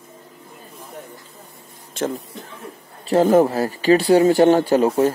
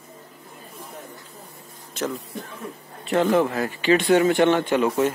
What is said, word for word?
चलो चलो भाई, किड्स वेयर में चलना, चलो कोई